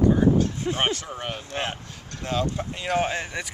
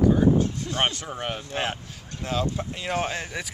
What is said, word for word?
Kurt, or I'm sure uh, no, Pat. No, you know, it's